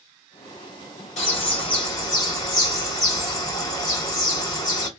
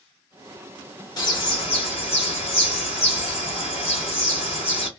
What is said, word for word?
(no speech)